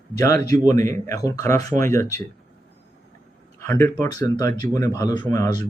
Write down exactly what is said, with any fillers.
যার জীবনে এখন খারাপ সময় যাচ্ছে, হান্ড্রেড পার্সেন্ট তার জীবনে ভালো সময় আসবে।